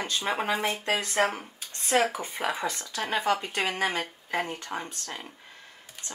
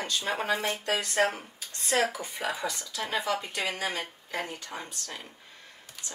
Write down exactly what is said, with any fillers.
mention it when I made those um, circle flowers. I don't know if I'll be doing them anytime soon.